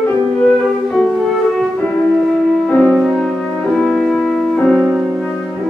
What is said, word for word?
(no speech)